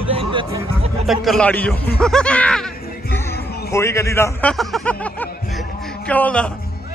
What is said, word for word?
टक्कर लाड़ी जो होई कदी दा क्या बोलदा